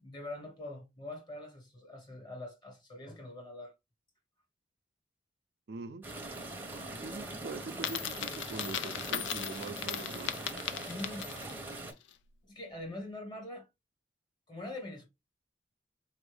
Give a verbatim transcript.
De verdad no puedo. Me voy a esperar a las, ases- ase- a las asesorías que nos van a dar. Ujú. Sí, sí, para este proyecto es como muy interesante y lo más bonito. Es que además de no armarla, como era de Venezuela,